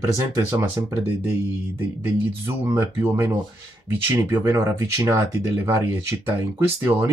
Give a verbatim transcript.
presenta insomma sempre dei, dei, dei, degli zoom più o meno vicini, più o meno ravvicinati delle varie città in questione.